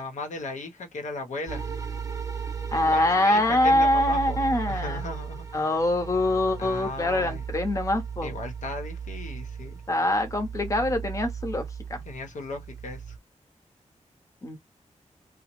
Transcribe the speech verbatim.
mamá de la hija, que era la abuela. Ah, oh, ah, claro, eran tres nomás, po. Igual estaba difícil. Estaba complicado, pero tenía su lógica. Tenía su lógica eso. Mm.